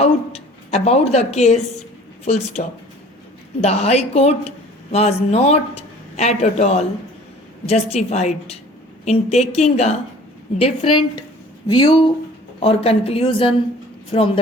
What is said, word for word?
out about the case, full stop. The High Court was not at all justified in taking a different view or conclusion from the